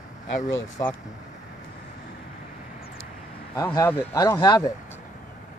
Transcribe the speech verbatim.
That really fucked me. I don't have it. I don't have it.